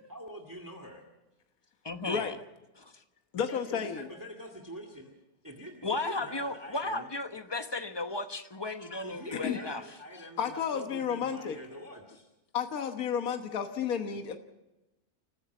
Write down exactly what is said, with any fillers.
How well do you know her? Mm-hmm. Right. That's what I'm saying. In a hypothetical situation, if you why have you why have you invested in the watch when you don't know me well enough? I thought I was being romantic. I thought I was being romantic. I've seen a need.